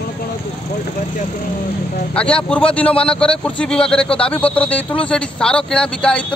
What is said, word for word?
आज्ञा पूर्व दिन मानक कृषि विभाग एक दाबी पत्र देइतलु सेठी सार किणा बिका